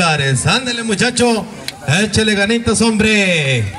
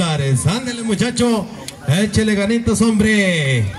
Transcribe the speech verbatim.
Ándale, muchacho, échale ganitas, hombre.